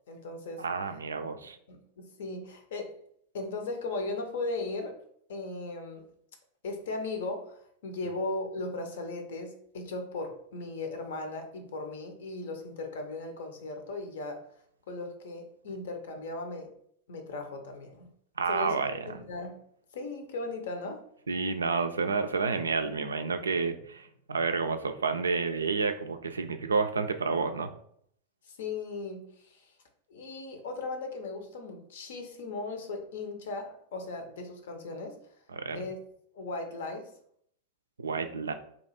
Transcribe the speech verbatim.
Entonces, Ah, mira vos. sí, eh, entonces como yo no pude ir, em, este amigo llevó los brazaletes hechos por mi hermana y por mí y los intercambió en el concierto y ya con los que intercambiaba me, me trajo también. Se me Ah, hizo vaya. bonita. Sí, qué bonita, ¿no? Sí, no, suena, suena genial. Me imagino que, a ver, como sos fan de, de ella, como que significó bastante para vos, ¿no? Sí. Y otra banda que me gusta muchísimo y soy hincha, o sea, de sus canciones, A ver. es White Lies. White Light.